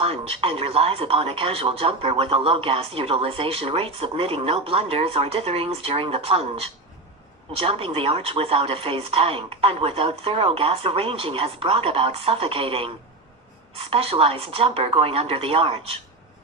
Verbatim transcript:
sponge and relies upon a casual jumper with a low gas utilization rate, submitting no blunders or ditherings during the plunge. Jumping the arch without a phase tank and without thorough gas arranging has brought about suffocating. Specialized jumper going under the arch.